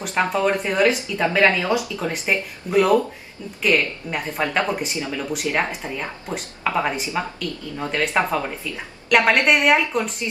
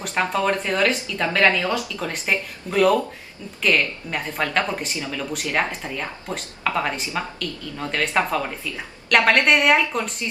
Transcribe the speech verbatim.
pues tan favorecedores y tan veraniegos y con este glow que me hace falta, porque si no me lo pusiera estaría pues apagadísima y, y no te ves tan favorecida. La paleta ideal consiste